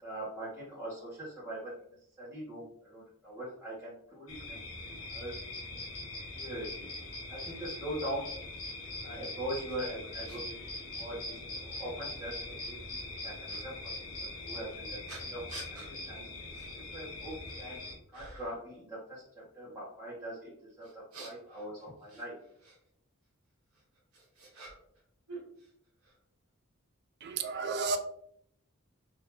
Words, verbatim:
uh, margin or social survival in a sunny room wrote novels, I can truly connect with others clearly. I think the slow down uh, approach you are ad- advocating for is often just a coping mechanism for people who have the luxury of unlimited time. If a book can can't grab me in the first chapter, wh- why does it deserve the five hours of my life?